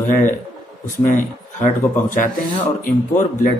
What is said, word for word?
है उसमें हार्ट को पहुंचाते हैं और इम्प्योर ब्लड